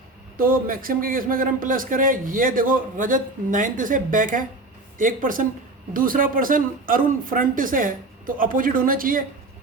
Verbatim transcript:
तो मैक्सिमम के केस में अगर हम प्लस करें, ये देखो रजत नाइन्थ से बैक है एक पर्सन, दूसरा पर्सन अरुण फ्रंट से है, तो अपोजिट होना चाहिए।